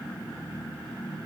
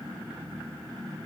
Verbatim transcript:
(no speech)